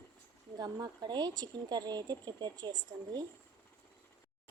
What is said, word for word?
ఇంకా అమ్మ అక్కడే చికెన్ కర్రీ అయితే ప్రిపేర్ చేస్తుంది.